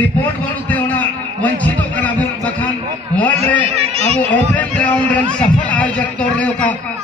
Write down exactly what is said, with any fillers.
report बनते होना वंचितों कला बखान वर्ल्ड रे अब ओपन ग्राउंड रन सफल आयोजक तोड़ रहे का